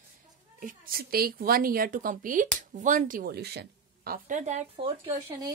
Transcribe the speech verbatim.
It's take one year to complete one revolution. After that, fourth question is